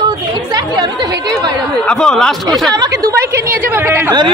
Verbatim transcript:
Exactly আমি তো হেঁটেই বাইরে হই। আপু লাস্ট কোশ্চেন, আমাকে দুবাইকে নিয়ে যাবে।